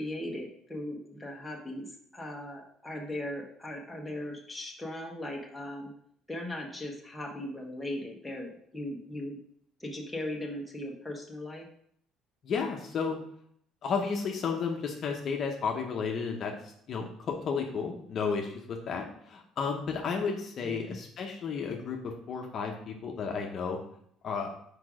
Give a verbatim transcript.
created through the hobbies, uh, are there are are there strong, like, um they're not just hobby related, they're you you did you carry them into your personal life? Yeah, so, obviously, some of them just kinda stayed as hobby related, and that's, you know, co totally cool, no issues with that. Um, but I would say, Mhm. especially a group of four or five people that I know, uh